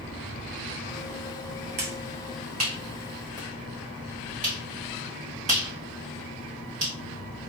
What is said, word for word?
(no speech)